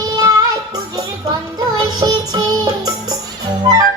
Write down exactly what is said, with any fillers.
পুজোর গন্ধ এসেছে।